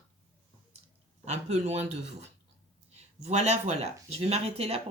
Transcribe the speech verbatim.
un peu loin de vous. Voilà, voilà. Je vais m'arrêter là pour